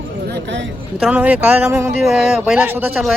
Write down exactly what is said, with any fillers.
मित्रांनो हे काळ्या जांभळीमध्ये बैला सौदा चालू आहे.